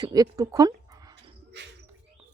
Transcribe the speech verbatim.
একটুক্ষণ